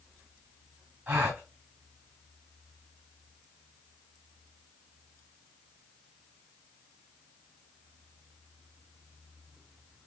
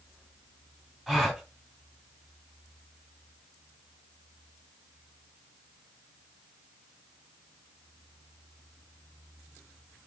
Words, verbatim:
(no speech)